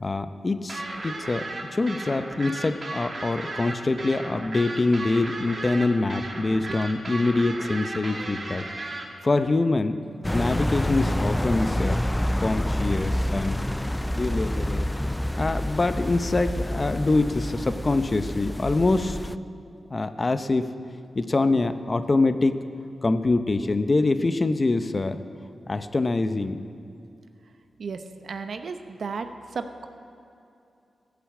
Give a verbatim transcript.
Uh, it's it's uh, shows that instead uh, are constantly updating their internal map based on immediate sensory feedback. For human, navigation is often uh, conscious and deliberate, uh, but insect uh, do it subconsciously, almost uh, as if it's on a automatic computation. Their efficiency is uh, astonishing. Yes, and I guess that sub